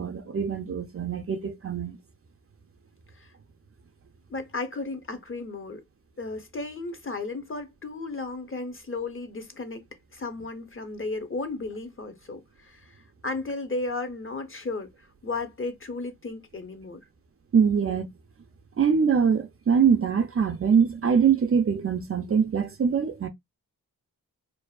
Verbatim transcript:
or even those uh, negative comments. But I couldn't agree more. Uh, staying silent for too long can slowly disconnect someone from their own belief, also, until they are not sure what they truly think anymore. Yes. And uh, when that happens, identity becomes something flexible and